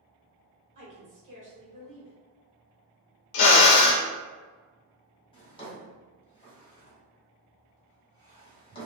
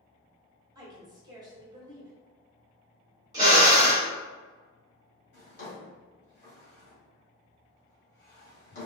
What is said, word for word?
I can scarcely believe it.